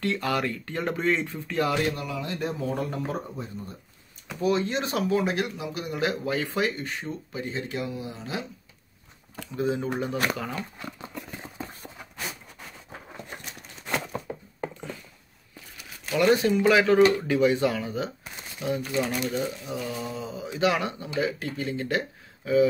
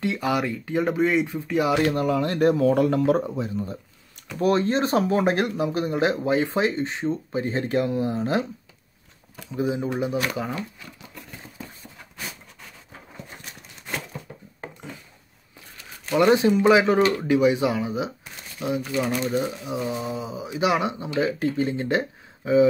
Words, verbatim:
Fifty R E T L W A eight fifty R E എന്നുള്ളതാണ് ഇതിൻ്റെ model number വരുന്നത്. അപ്പോൾ ഈ ഒരു സംഭവം ഉണ്ടെങ്കിൽ നമുക്ക് നിങ്ങളുടെ വൈഫൈ ഇഷ്യൂ പരിഹരിക്കാവുന്നതാണ്. നമുക്ക് ഇതിൻ്റെ ഉള്ളിൽ എന്താണെന്ന് കാണാം. വളരെ സിമ്പിളായിട്ടൊരു ഡിവൈസാണിത്. നിങ്ങൾക്ക് കാണാം, ഇത് ഇതാണ് നമ്മുടെ ടി പി ലിങ്കിൻ്റെ